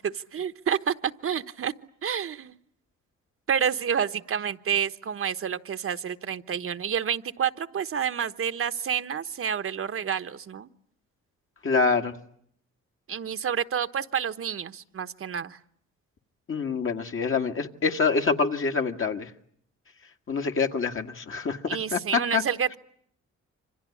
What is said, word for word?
Pero sí, básicamente es como eso lo que se hace el treinta y uno. Y el veinticuatro, pues además de la cena, se abren los regalos, ¿no? Claro. Y sobre todo, pues para los niños, más que nada. Mm, bueno, sí, es lamen- es- esa, esa parte sí es lamentable. Uno se queda con las ganas. Y sí, uno es el que